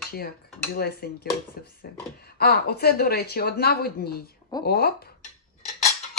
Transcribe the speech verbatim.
Чи як? Білесеньке оце все. А, оце, до речі, одна в одній. Оп. Оп.